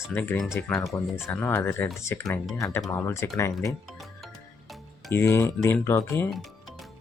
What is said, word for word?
Green chicken అనుకొని చేశాను, అది రెడ్ చికెన్ అయింది, అంటే మామూలు చికెన్ అయింది. ఇది దీంట్లోకి